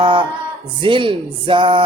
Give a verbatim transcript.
জিলজালা।